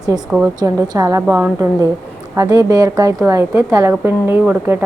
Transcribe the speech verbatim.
చేసుకోవచ్చు అండి, చాలా బాగుంటుంది. అదే బీరకాయతో అయితే తెలగపిండి ఉడికేట